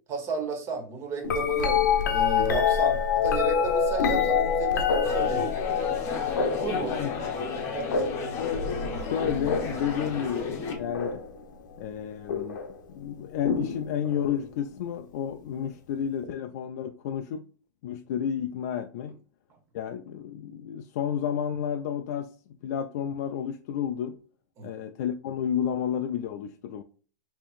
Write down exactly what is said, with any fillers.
tasarlasam, bunu reklamını e, yapsam, hatta reklamını sen yapsan yüzde yetmiş komisyon. Yani e, en işin en yorucu kısmı o müşteriyle telefonda konuşup müşteriyi ikna etmek. Yani son zamanlarda o tarz platformlar oluşturuldu. E, telefon uygulamaları bile oluşturuldu.